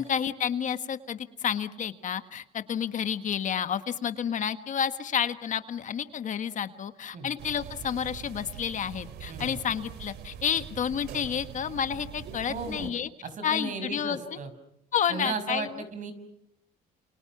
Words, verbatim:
काही त्यांनी असं कधी सांगितलंय का? का तुम्ही घरी गेल्या, ऑफिसमधून म्हणा किंवा असं शाळेतून आपण अनेक घरी जातो आणि हं, ते लोकं समोर असे बसलेले आहेत हं. आणि सांगितलं, "ए दोन मिनिटं ये गं, मला हे काही कळत हो, हो. नाहीये." असं हा तर नेहमीच व्हिडिओ वगैरे असतं. हो ना, त्यांना असं काय वाटतं, की मी